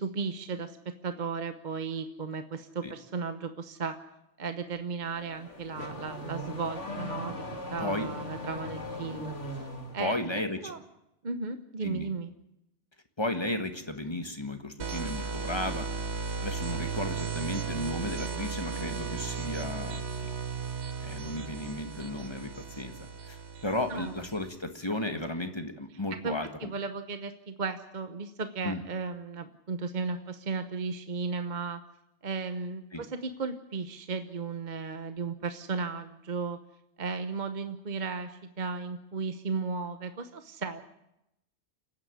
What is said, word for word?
stupisce da spettatore poi come questo Sì. personaggio possa, ehm, determinare anche la la la svolta, no, di Poi tutta la trama del film. E poi lei reci però mh-mh, dimmi, dimmi. dimmi. Poi lei recita benissimo in questo film, è molto brava. Adesso non ricordo esattamente il nome dell'attrice, ma credo che sia eh, non mi viene in mente il nome, abbi pazienza. Però l No. la sua recitazione è veramente d Ecco, molto alta infatti com volevo chiederti questo, visto che, Mh. ehm, appunto sei un appassionato di cinema, ehm, Sì. cosa ti colpisce di un di un personaggio? Ehm, il modo in cui recita, in cui si muove, cosa osservi?